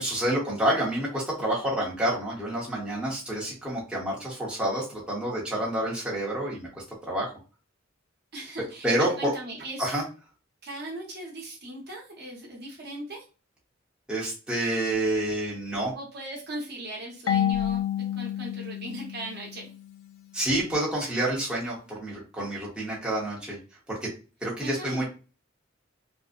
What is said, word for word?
sucede lo contrario, a mí me cuesta trabajo arrancar, ¿no? Yo en las mañanas estoy así como que a marchas forzadas tratando de echar a andar el cerebro y me cuesta trabajo. Pe Y pero po cuéntame, ¿es ajá. cada noche es distinta? ¿Es es diferente? Este, no. ¿O puedes conciliar el sueño con con tu rutina cada noche? Sí, puedo conciliar el sueño por mi ru con mi rutina cada noche, porque creo que ya estoy muy